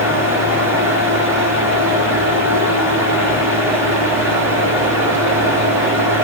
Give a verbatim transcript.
(no speech)